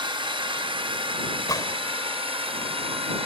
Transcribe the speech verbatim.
(no speech)